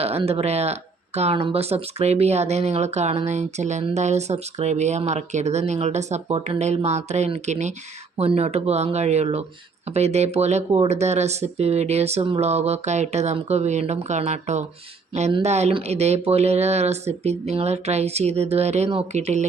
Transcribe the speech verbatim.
എന്താ പറയുക കാണുമ്പോൾ സബ്സ്ക്രൈബ് ചെയ്യാതെ നിങ്ങൾ കാണുന്നതെന്ന് വെച്ചാൽ എന്തായാലും സബ്സ്ക്രൈബ് ചെയ്യാൻ മറക്കരുത്. നിങ്ങളുടെ സപ്പോർട്ട് ഉണ്ടെങ്കിൽ മാത്രമേ എനിക്കിനി മുന്നോട്ട് പോകാൻ കഴിയുള്ളൂ. അപ്പോൾ ഇതേപോലെ കൂടുതൽ റെസിപ്പി വീഡിയോസും വ്ളോഗൊക്കെ ആയിട്ട് നമുക്ക് വീണ്ടും കാണാം കേട്ടോ. എന്തായാലും ഇതേപോലെ ഒരു റെസിപ്പി നിങ്ങൾ ട്രൈ ചെയ്ത് ഇതുവരെ നോക്കിയിട്ടില്ല